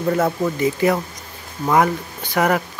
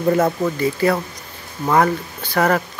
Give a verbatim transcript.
बदल आपको देखते हो माल सारा